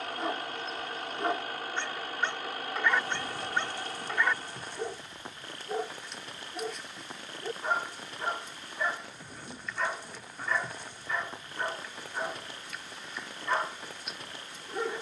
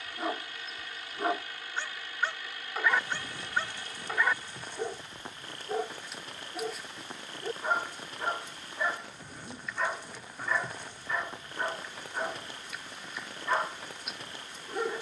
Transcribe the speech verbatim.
(no speech)